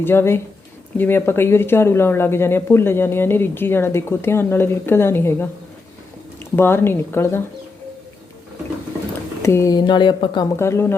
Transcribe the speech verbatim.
ਜਾਵੇ। ਜਿਵੇਂ ਆਪਾਂ ਕਈ ਵਾਰੀ ਝਾੜੂ ਲਾਉਣ ਲੱਗ ਜਾਂਦੇ ਹਾਂ, ਭੁੱਲ ਜਾਂਦੇ ਹਾਂ, ਇਹਨੇ ਰਿੱਝੀ ਜਾਣਾ। ਦੇਖੋ ਧਿਆਨ ਨਾਲ ਨਿਕਲਦਾ ਨਹੀਂ ਹੈਗਾ, ਬਾਹਰ ਨਹੀਂ ਨਿਕਲਦਾ। ਤੇ ਨਾਲੇ ਆਪਾਂ ਕੰਮ ਕਰ ਲਓ।